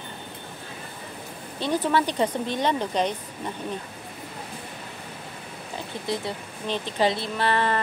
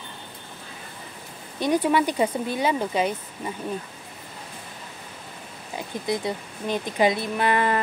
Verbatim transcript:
Ini cuma tiga puluh sembilan loh guys. Nah ini kayak gitu itu. Ini tiga puluh lima.